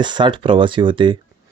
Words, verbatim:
साठ प्रवासी होते.